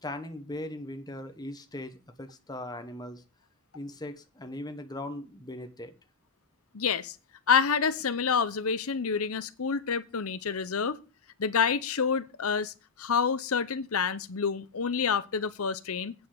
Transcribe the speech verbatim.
Standing bare in winter, each stage affects the animals, insects, and even the ground beneath it. Yes, I had a similar observation during a school trip to nature reserve. The guide showed us how certain plants bloom only after the first rain,